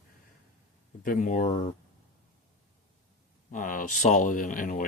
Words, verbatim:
a bit more uh, solid in, in a way.